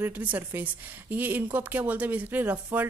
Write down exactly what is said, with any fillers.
respiratory surface, ये इनको अब क्या बोलते हैं बेसिकली रफल्ड